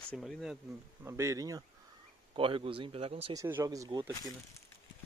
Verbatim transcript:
Cima ali, né? Na beirinha, córregozinho, apesar que eu não sei se eles jogam esgoto aqui, né?